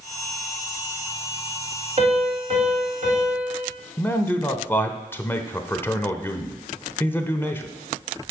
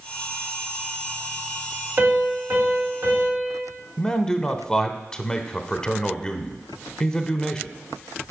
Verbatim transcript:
Men do not fight to make a fraternal union, neither do nations.